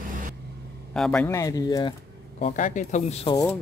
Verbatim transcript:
À, bánh này thì có các cái thông số